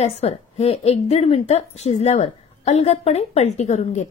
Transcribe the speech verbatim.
गॅसवर हे एक दीड मिनिटं शिजल्यावर अलगदपणे पलटी करून घेते.